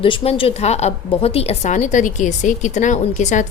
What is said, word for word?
दुश्मन जो था अब बहुत ही आसानी तरीके से कितना उनके साथ